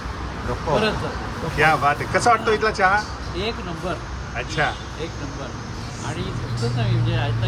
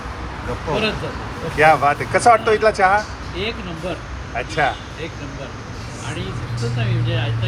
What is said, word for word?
परत जातो. क्या बात आहे. कसा वाटतो इथला चहा? एक नंबर. अच्छा, एक नंबर. आणि इतकंच नाही म्हणजे